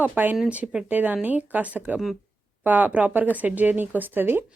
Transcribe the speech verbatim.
పైనుంచి పెట్టేదాన్ని కాస్త ప్రాపర్గా సెట్ చేయడానికి వస్తుంది.